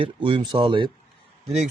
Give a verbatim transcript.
uyum sağlayıp yine